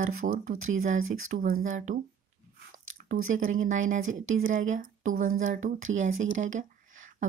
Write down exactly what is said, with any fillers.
Four, to three tsar six, to one tsar to, to से करेंगे nine as it is रह गया, to one tsar to, three ऐसे ही रह गया।